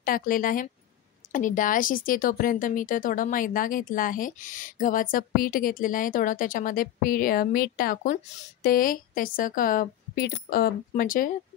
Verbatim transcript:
टाकलेलं आहे आणि डाळ शिजते तोपर्यंत मी तर थोडं मैदा घेतला आहे, गव्हाचं पीठ घेतलेलं आहे, थोडं त्याच्यामध्ये पी मीठ टाकून ते त्याचं क पीठ म्हणजे